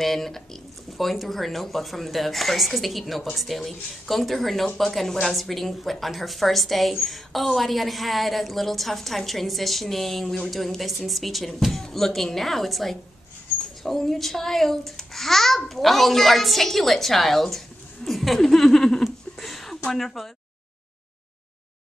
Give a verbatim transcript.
And going through her notebook from the first, because they keep notebooks daily, going through her notebook and what I was reading on her first day. Oh, Ariana had a little tough time transitioning. We were doing this in speech, and looking now, it's like a whole new child. How boy, a whole new articulate child. Wonderful.